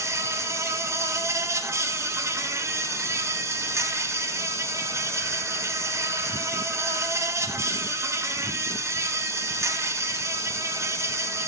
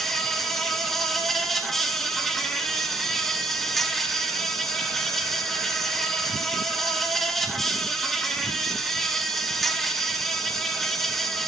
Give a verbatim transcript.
(no speech)